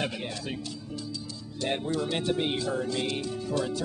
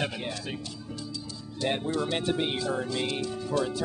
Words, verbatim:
Yeah. That we were meant to be, her and me, for eternity.